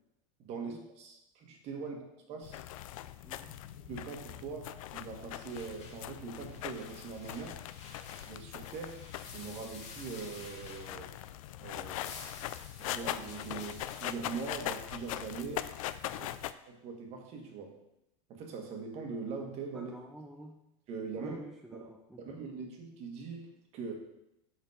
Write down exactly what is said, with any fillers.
dans l'espace. Plus tu t'éloignes de l'espace, le temps pour toi, il va passer. Euh, en fait, le temps pour toi, il va passer normalement. Mais sur Terre, on aura vécu euh, euh, plusieurs mois, plusieurs années. Toi, t'es parti, tu vois. En fait, ça, ça dépend de là où t'es dans l'espace. Il y a même, il y a même une étude qui dit que